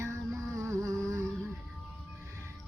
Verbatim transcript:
আমার